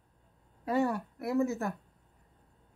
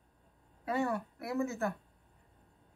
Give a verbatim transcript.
Ano yun? Lagyan mo dito.